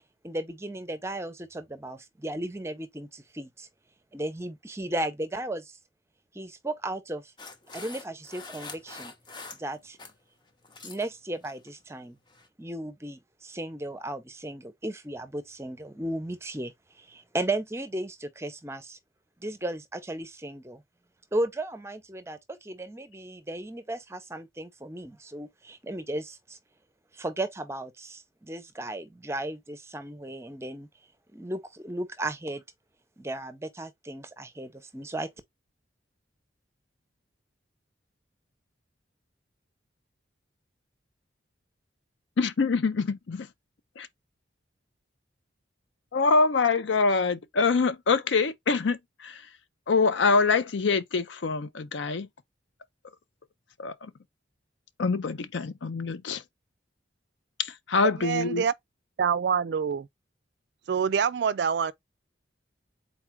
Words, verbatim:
In the beginning, the guy also talked about they are leaving everything to fate. And then he he like the guy was he spoke out of, I don't know if I should say conviction, that next year by this time you will be single, I'll be single. If we are both single, we'll meet here. And then three days to Christmas, this girl is actually single. It will draw your mind to it that, okay, then maybe the universe has something for me. So let me just forget about this guy, drive this somewhere, and then look look ahead. There are better things ahead of me. So I think Oh my God. Uh, okay. Oh, I would like to hear a take from a guy. Um, anybody can unmute. How do Men, you? they have more than one, oh. So they have more than one.